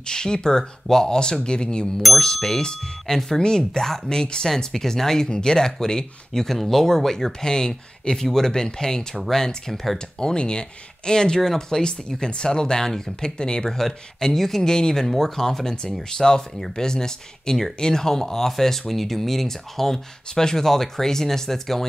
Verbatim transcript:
cheaper while also giving you more space. And for me, that makes sense because now you can get equity, you can lower what you're paying if you would have been paying to rent compared to owning it, and you're in a place that you can settle down, you can pick the neighborhood, and you can gain even more confidence in yourself, in your business, in your in-home office, when you do meetings at home, especially with all the craziness that's going